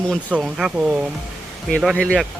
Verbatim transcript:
มูลสองครับผมมีรถให้เลือก